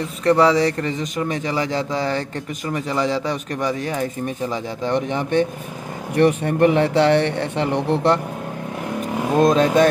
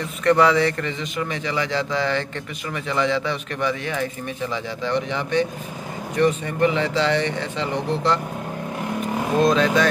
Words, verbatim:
उसके बाद एक रजिस्टर में चला जाता है, एक कैपेसिटर में चला जाता है, उसके बाद ये आईसी में चला जाता है। और यहाँ पे जो सैंपल रहता है ऐसा लोगों का वो रहता है